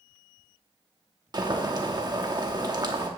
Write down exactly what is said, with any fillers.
(no speech)